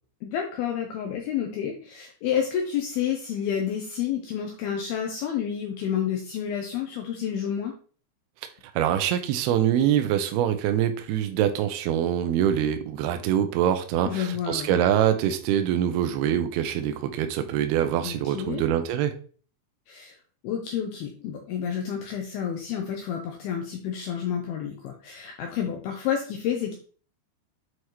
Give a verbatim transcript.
D'accord, d'accord, bah, c'est noté. Et est-ce que tu sais s'il y a des signes qui montrent qu'un chat s'ennuie ou qu'il manque de stimulation, surtout s'il joue moins? Alors un chat qui s'ennuie va souvent réclamer plus d'attention, miauler ou gratter aux portes, hein. Je Dans vois, ce ouais. cas-là, tester de nouveaux jouets ou cacher des croquettes, ça peut aider à voir s'il retrouve de OK. l'intérêt. OK, OK. Bon, et ben, je tenterai ça aussi. En fait, il faut apporter un petit peu de changement pour lui, quoi. Après, bon, parfois, ce qu'il fait, c'est